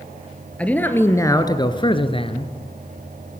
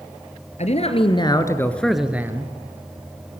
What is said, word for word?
I do not mean now to go further than,